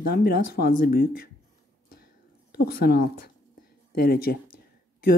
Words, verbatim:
Biraz fazla büyük. doksan altı derece.